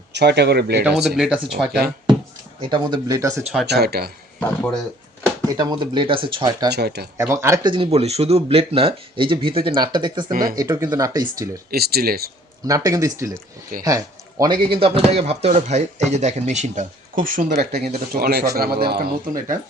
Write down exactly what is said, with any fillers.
ছয়টা করে ব্লেড, এটার মধ্যে ব্লেড আছে ছয়টা, এটার মধ্যে ব্লেড আছে ছয়টা ছয়টা তারপরে এটার মধ্যে ব্লেড আছে ছয়টা ছয়টা এবং আরেকটা জিনিস বলি, শুধু ব্লেড না, এই যে ভিতরে যে নাটটা দেখতেছেন না, এটাও কিন্তু নাটটা স্টিলের, স্টিলের নাটটা কিন্তু স্টিলের। হ্যাঁ, অনেকে কিন্তু আপনার জায়গায় ভাবতে পারে ভাই এই যে দেখেন মেশিনটা খুব সুন্দর একটা, কিন্তু এটা চৌত্রিশ আমাদের একটা নতুন, এটা